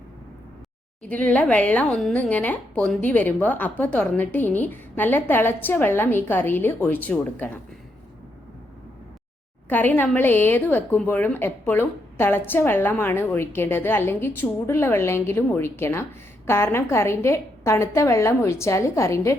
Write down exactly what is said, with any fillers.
ഇതിലുള്ള വെള്ളം ഒന്ന് ഇങ്ങനെ പൊന്തി വരുമ്പോൾ അപ്പോൾ തുറന്നിട്ട് ഇനി നല്ല തിളച്ച വെള്ളം ഈ കറിയിൽ ഒഴിച്ചു കൊടുക്കണം. കറി നമ്മൾ ഏത് വെക്കുമ്പോഴും എപ്പോഴും തിളച്ച വെള്ളമാണ് ഒഴിക്കേണ്ടത്, അല്ലെങ്കിൽ ചൂടുള്ള വെള്ളമെങ്കിലും ഒഴിക്കണം. കാരണം കറിൻ്റെ തണുത്ത വെള്ളം ഒഴിച്ചാൽ കറിൻ്റെ